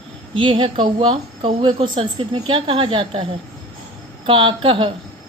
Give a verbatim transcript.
ये है कौआ। कौए को संस्कृत में क्या कहा जाता है? काकः।